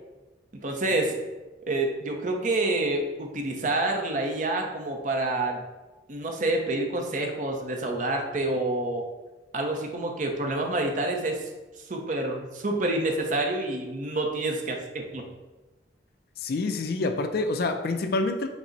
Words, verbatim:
Entonces, eh, yo creo que utilizar la I A como para, no sé, pedir consejos, desahogarte o algo así como que problemas maritales es súper, súper innecesario y no tienes que hacerlo. Sí, sí, sí, y aparte, o sea, principalmente